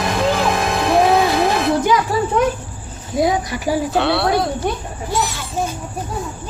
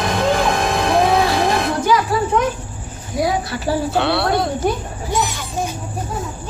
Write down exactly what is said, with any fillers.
જોજે આટલા જોઈ લે ખાટલા નીચે પડી જોજે લે ખાટલા નીચે તો નથી